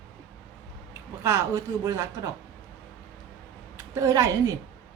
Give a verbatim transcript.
ปากกาเออตือบริษัทก็ดอกเอ้ยได้นั่นนี่